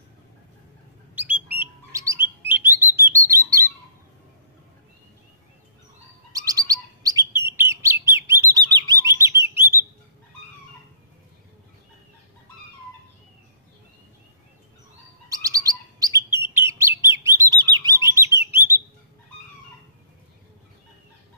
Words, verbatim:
(no speech)